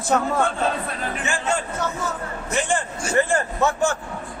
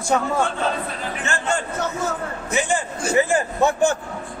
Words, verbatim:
Çakma. Gel gel. Beyler, beyler bak bak.